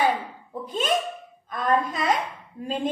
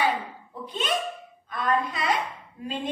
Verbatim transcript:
Okay, R है minute.